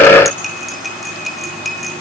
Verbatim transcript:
(no speech)